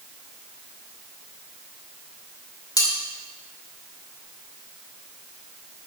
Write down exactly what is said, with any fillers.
(no speech)